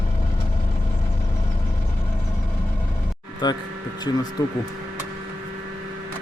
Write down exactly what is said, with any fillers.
Так, причина стуку.